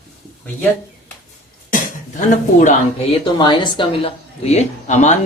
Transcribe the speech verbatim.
भैया धन पूर्णांक है, ये तो माइनस का मिला, तो ये अमान्य